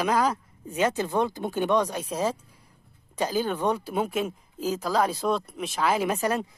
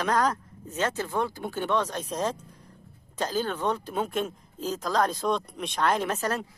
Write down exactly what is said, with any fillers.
يا جماعه زياده الفولت ممكن يبوظ ايسيهات، تقليل الفولت ممكن يطلع لي صوت مش عالي مثلا.